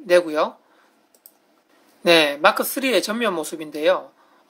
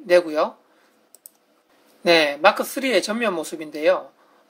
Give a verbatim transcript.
내고요. 네, 마크 쓰리의 전면 모습인데요.